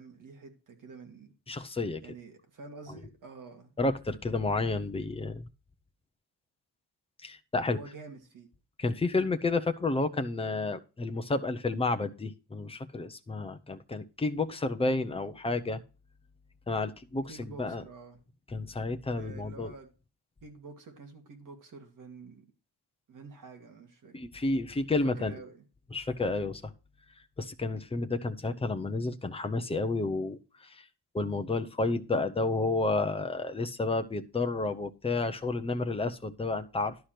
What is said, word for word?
ليه حتة كده من، شخصية كده يعني فاهم قصدي، معين، اه. كاركتر كده معين بي... لا حلو. هو جامد فيه. كان في فيلم كده فاكره اللي هو كان آه، المسابقة اللي في المعبد دي، انا مش فاكر اسمها، كان كان كيك بوكسر باين او حاجة، كان على الكيك كيك بوكسنج بوكسر، بقى. اه. كان ساعتها آه، اللي الموضوع هو كيك بوكسر كان اسمه كيك بوكسر فين، فين حاجة أنا مش فاكر. في في في مش كلمة فاكر تانية، أوي. مش فاكر، ايوه صح. بس كان الفيلم ده كان ساعتها لما نزل كان حماسي قوي، و... والموضوع الفايت بقى ده، وهو لسه بقى بيتدرب وبتاع، شغل النمر الأسود ده بقى انت عارف.